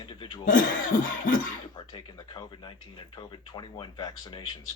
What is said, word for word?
Individuals to partake in the COVID nineteen and COVID twenty-one vaccinations.